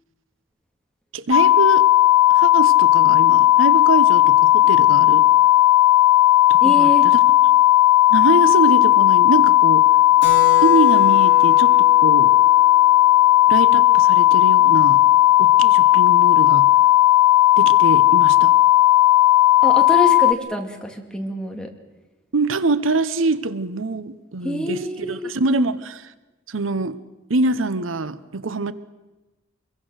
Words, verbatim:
けライブハウスとかが今、ライブ会場とかホテルがあるとこがあって、だから名前がすぐ出てこない。なんかこう、海が見えて、ちょっとこう、ライトアップされてるような、大きいショッピングモールができていました。あ、新しくできたんですか、ショッピングモール。うん、多分新しいと思うんですけど、へえ。私もでも、その、リナさんが横浜